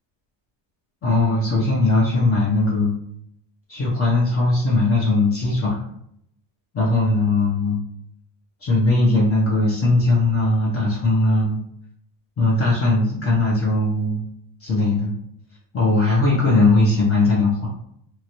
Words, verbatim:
哦，首先你要去买那个，去华人超市买那种鸡爪，然后呢，准备一点那个生姜啊、大葱啊、嗯、大蒜、干辣椒之类的。哦，我还会个人会喜欢蘸点黄。